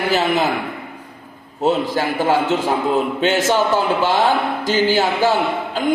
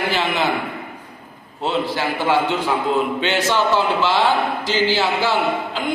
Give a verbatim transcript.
Nyangan pun yang terlanjur sampun besok tahun depan diniatkan